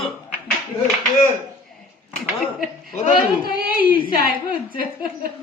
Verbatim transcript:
এই হিসাব বুঝছো